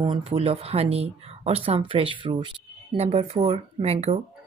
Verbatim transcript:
spoonful of honey or some fresh fruits. Number four. Mango.